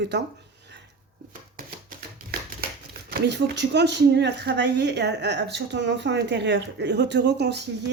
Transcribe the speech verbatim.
temps. Mais il faut que tu continues à travailler à, à, sur ton enfant intérieur, te réconcilier